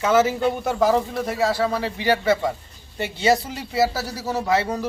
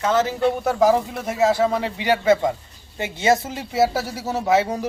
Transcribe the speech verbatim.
Colouring কবুতর বারো kilo থেকে আসা মানে বিরাট ব্যাপার। তো গিয়াসুল্লি পেয়ারটা যদি কোনো ভাই বন্ধু